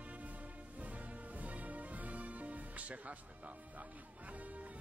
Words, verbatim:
Ξεχάστε τα αυτά.